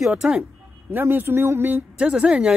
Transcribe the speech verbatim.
your time. Na me so me me just say